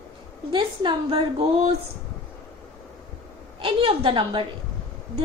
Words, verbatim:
this number goes, any of the number,